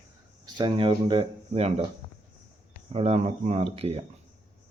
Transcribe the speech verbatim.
First അഞ്ഞൂറിൻ്റെ ഇത് കണ്ടോ, അവിടെ നമുക്ക് മാർക്ക് ചെയ്യാം.